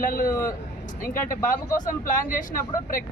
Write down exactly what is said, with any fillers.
పిల్లలు ఇంకా అంటే బాబు కోసం ప్లాన్ చేసినప్పుడు